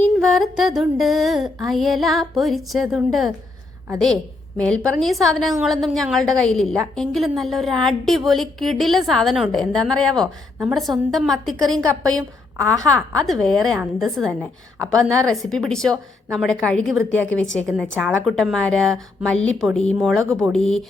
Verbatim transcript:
മീൻ വറുത്തതുണ്ട്, അയല പൊരിച്ചതുണ്ട്. അതെ, മേൽപ്പറഞ്ഞ ഈ സാധനങ്ങളൊന്നും ഞങ്ങളുടെ കയ്യിലില്ല. എങ്കിലും നല്ലൊരു അടിപൊളി കിടില സാധനമുണ്ട്. എന്താണെന്നറിയാവോ? നമ്മുടെ സ്വന്തം മത്തിക്കറിയും കപ്പയും. ആഹാ, അത് വേറെ അന്തസ് തന്നെ. അപ്പോൾ എന്നാൽ റെസിപ്പി പിടിച്ചോ. നമ്മുടെ കഴുകി വൃത്തിയാക്കി വെച്ചേക്കുന്ന ചാളക്കുട്ടന്മാർ, മല്ലിപ്പൊടി, മുളക് പൊടി,